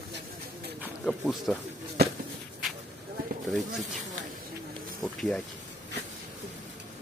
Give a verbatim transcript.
Капуста тридцять по п'ять.